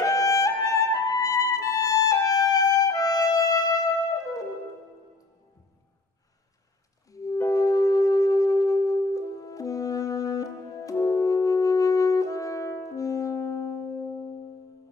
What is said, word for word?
(no speech)